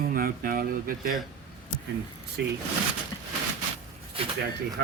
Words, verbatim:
Zoom out now a little bit there and see exactly how